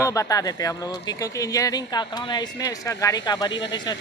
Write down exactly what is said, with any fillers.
वो बता देते हैं हम लोगों की, क्योंकि इंजीनियरिंग का काम है इसमें, इसका गाड़ी का बॉडी बनने इसमें